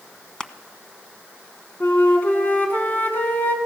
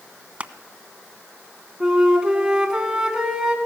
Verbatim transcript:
(no speech)